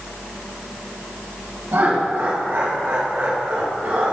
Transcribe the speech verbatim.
Hi.